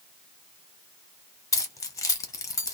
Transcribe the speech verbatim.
(no speech)